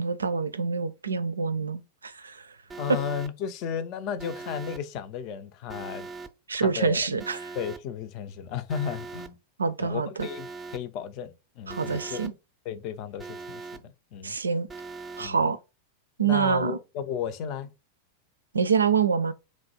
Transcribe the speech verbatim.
从头到尾都没有变过呢？嗯，就是那那就看那个想的人，他是他的不诚实？对，是不是诚实了。好的，我们可好的，以可以保证，嗯，好的，就是对行对对方都是诚实的，嗯行，嗯。好，那那我要不我先来？你先来问我吗？